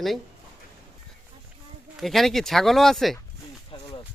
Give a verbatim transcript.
নেই। এখানে কি ছাগলও আছে? ছাগল আছে।